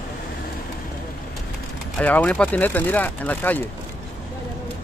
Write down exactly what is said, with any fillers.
Allá va una patineta, mira, en la calle.